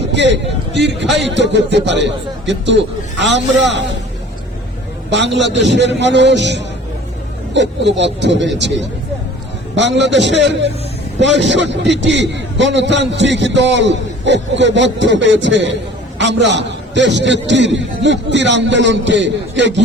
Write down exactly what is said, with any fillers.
দীর্ঘায়িত করতে পারে, কিন্তু আমরা বাংলাদেশের মানুষ ঐক্যবদ্ধ হয়েছে। বাংলাদেশের পঁয়ষট্টিটি গণতান্ত্রিক দল ঐক্যবদ্ধ হয়েছে। আমরা দেশ নেত্রীর মুক্তির আন্দোলনকে এগিয়ে